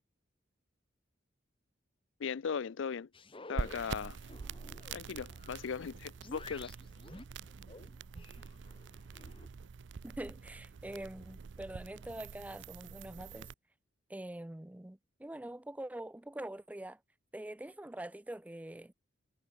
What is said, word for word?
Bien, todo bien, todo bien. Estaba acá tranquilo, básicamente. ¿Vos qué onda? Em, perdón, estaba acá tomando unos mates. Em, y bueno, un poco, un poco aburrida. Eh, ¿tenés un ratito que,